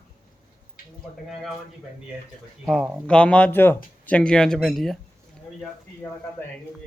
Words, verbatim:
ਵੱਡੀਆਂ ਗਾਵਾਂ ਦੀ ਪੈਂਦੀ ਹੈ ਇੱਥੇ ਬੱਚੀ। ਹਾਂ ਗਾਵਾਂ 'ਚ ਚੰਗੀਆਂ 'ਚ ਪੈਂਦੀ ਆ। ਵੀ ਜਾਤੀ ਵਾਲਾ ਕੱਦ ਹੈ ਨਹੀਂ ਵੀ